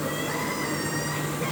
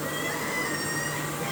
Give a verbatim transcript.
(no speech)